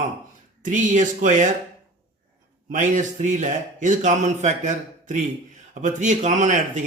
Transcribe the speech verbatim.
Three ஏ square minus த்ரீயில் எது common factor three. அப்போ த்ரீயை காமனாக எடுத்தீங்க